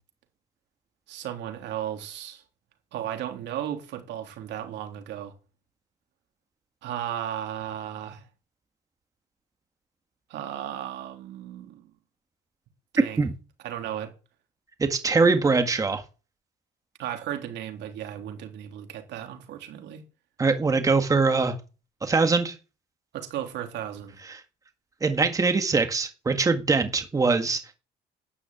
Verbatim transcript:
Someone else. Oh, I don't know football from that long ago. Uh, um, dang, I don't know it. It's Terry Bradshaw. I've heard the name, but yeah, I wouldn't have been able to get that, unfortunately. All right, want to go for uh, a thousand? Let's go for a thousand. In nineteen eighty-six, Richard Dent was